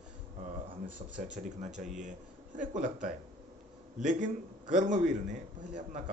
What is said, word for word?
हमें सबसे अच्छा दिखना चाहिए, हर एक को लगता है। लेकिन कर्मवीर ने पहले अपना